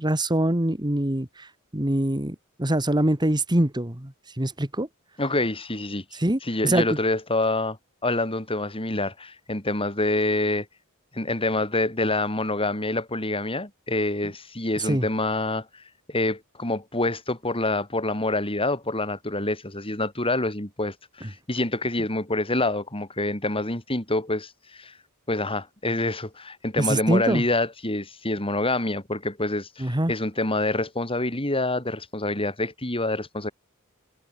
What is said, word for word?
razón ni, ni, ni- o sea, solamente hay instinto. ¿Sí me explico? Ok, sí, sí, sí. ¿Sí? Sí, yo, O yo sea, el otro día estaba hablando de un tema similar en temas de, en, en temas de, de la monogamia y la poligamia. Eh, sí es un sí, tema eh, como puesto por la, por la moralidad o por la naturaleza. O sea, si es natural o es impuesto. Y siento que sí es muy por ese lado, como que en temas de instinto, pues, pues ajá, es eso. En es temas de instinto. moralidad, sí es, sí es monogamia, porque pues es, Ajá. es un tema de responsabilidad, de responsabilidad afectiva, de responsabilidad